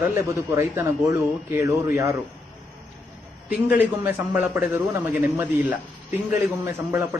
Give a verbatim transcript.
ಅದರಲ್ಲೇ ಬದುಕು ರೈತನ ಗೋಳು ಕೇಳೋರು ಯಾರು? ತಿಂಗಳಿಗೊಮ್ಮೆ ಸಂಬಳ ಪಡೆದರೂ ನಮಗೆ ನೆಮ್ಮದಿ ಇಲ್ಲ. ತಿಂಗಳಿಗೊಮ್ಮೆ ಸಂಬಳ